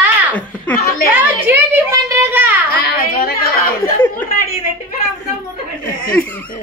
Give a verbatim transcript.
சீட்டி பண்றதா முன்னாடி ரெண்டு பேரும் அப்படிதான் முன்னாடி